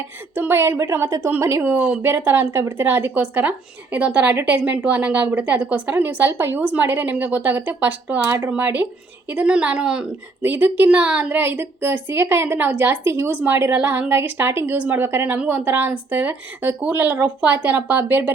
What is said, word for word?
ತುಂಬ ಹೇಳ್ಬಿಟ್ರೆ ಮತ್ತು ತುಂಬ ನೀವು ಬೇರೆ ಥರ ಅಂದ್ಕೊಬಿಡ್ತೀರಾ. ಅದಕ್ಕೋಸ್ಕರ ಇದೊಂಥರ ಅಡ್ವರ್ಟೈಸ್ಮೆಂಟು ಅನ್ನಂಗೆ ಆಗಿಬಿಡುತ್ತೆ. ಅದಕ್ಕೋಸ್ಕರ ನೀವು ಸ್ವಲ್ಪ ಯೂಸ್ ಮಾಡಿದರೆ ನಿಮಗೆ ಗೊತ್ತಾಗುತ್ತೆ. ಫಸ್ಟು ಆರ್ಡ್ರ್ ಮಾಡಿ ಇದನ್ನು ನಾನು ಇದಕ್ಕಿನ್ನ ಅಂದರೆ ಇದಕ್ಕೆ ಸೀಗೆಕಾಯಿ ಅಂದರೆ ನಾವು ಜಾಸ್ತಿ ಯೂಸ್ ಮಾಡಿರಲ್ಲ, ಹಾಗಾಗಿ ಸ್ಟಾರ್ಟಿಂಗ್ ಯೂಸ್ ಮಾಡ್ಬೇಕಾದ್ರೆ ನಮಗೂ ಒಂಥರ ಅನಿಸ್ತದೆ ಕೂದಲೆಲ್ಲ ರಫ್ ಆಯ್ತೇನಪ್ಪ, ಬೇರೆ ಬೇರೆ